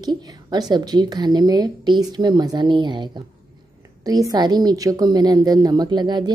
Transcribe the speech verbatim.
की और सब्जी खाने में टेस्ट में मज़ा नहीं आएगा। तो ये सारी मिर्चियों को मैंने अंदर नमक लगा दिया।